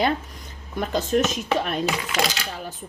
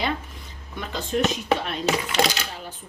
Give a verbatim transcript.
marka soo shiito ayna insha Allah